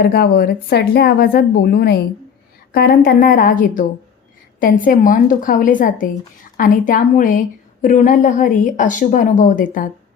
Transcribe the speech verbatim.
वर्गावर चढल्या आवाजात बोलू नये, कारण त्यांना राग येतो, त्यांचे मन दुखावले जाते आणि त्यामुळे ऋणलहरी अशुभ अनुभव देतात.